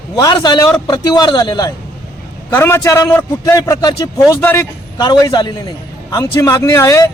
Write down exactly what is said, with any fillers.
वार झाल्यावर प्रतिवार झालेला आहे. कर्मचाऱ्यांवर कुठल्याही प्रकारची फौजदारी कारवाई झालेली नाही. आमची मागणी आहे